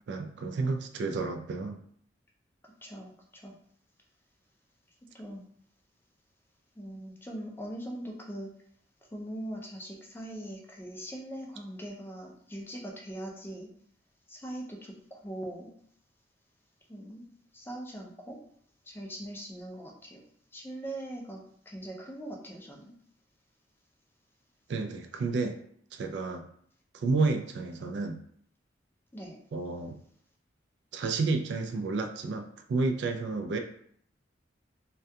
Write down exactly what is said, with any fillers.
약간 그런 생각도 들더라고요. 그쵸, 그쵸. 저도 음, 좀 어느 정도 그 부모와 자식 사이에 그 신뢰 관계가 유지가 돼야지 사이도 좋고 좀 싸우지 않고 잘 지낼 수 있는 것 같아요. 신뢰가 굉장히 큰 것 같아요, 저는. 네네. 근데 제가 부모의 입장에서는 네. 어, 자식의 입장에서는 몰랐지만 부모의 입장에서는 왜